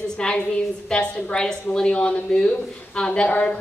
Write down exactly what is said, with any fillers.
Business Magazine's Best and Brightest Millennial on the Move. Um, that article